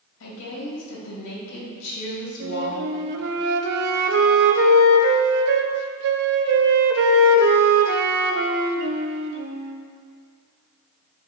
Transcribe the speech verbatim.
I gazed at the naked, cheerless wall.